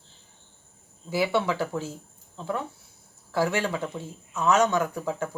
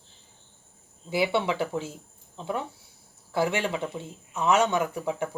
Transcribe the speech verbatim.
வேப்பம்பட்டை பொடி, அப்புறம் கருவேலம் பட்டை பொடி, ஆலமரத்து பட்டை பொடி,